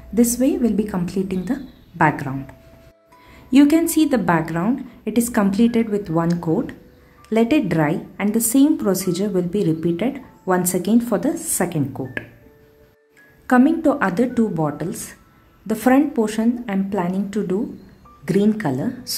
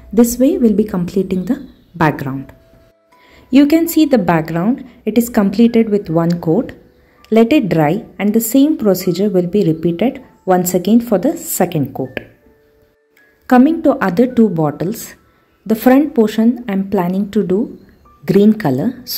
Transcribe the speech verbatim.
This way we'll be completing the background. You can see the background, it is completed with one coat. Let it dry and the same procedure will be repeated once again for the second coat. Coming to other two bottles, the front portion I am planning to do green color.